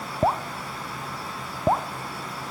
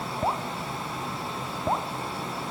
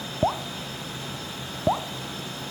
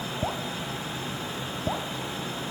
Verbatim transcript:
(no speech)